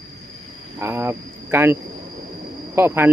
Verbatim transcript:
การเพาะพันธุ์